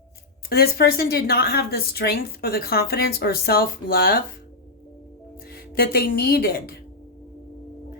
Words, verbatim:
this person did not have the strength or the confidence or self-love that they needed